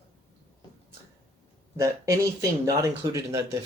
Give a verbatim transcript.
that anything not included in that definition